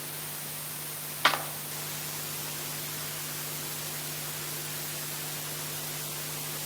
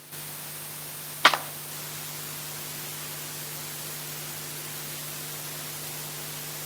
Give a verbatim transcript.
(no speech)